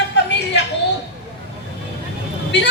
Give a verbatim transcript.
Ang pamilya ko,